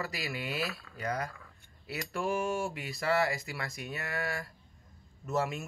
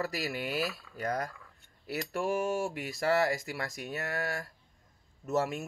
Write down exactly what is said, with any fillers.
seperti ini ya, itu bisa estimasinya dua minggu